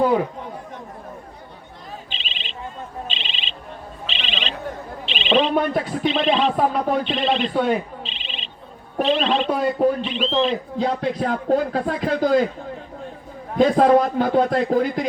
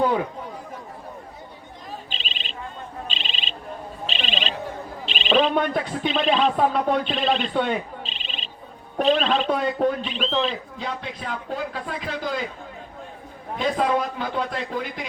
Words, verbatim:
रोमांचक स्थितीमध्ये हा सामना पोहोचलेला दिसतोय. कोण हरतोय कोण जिंकतोय यापेक्षा कोण कसा खेळतोय हे सर्वात महत्वाचं आहे. कोणीतरी